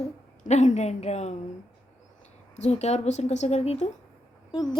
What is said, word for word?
Round and round. झोक्यावर बसून कसं करते तू?